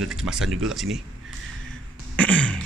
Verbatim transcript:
kecemasan juga kat sini.